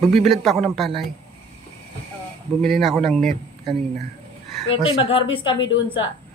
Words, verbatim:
Magbibilad pa ako ng palay. Uh, Bumili na ako ng net kanina. Pwede mag-harvest kami doon sa